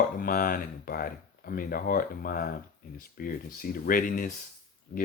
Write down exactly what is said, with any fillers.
the mind, and the body. I mean, the heart, the mind, and the spirit, and see the readiness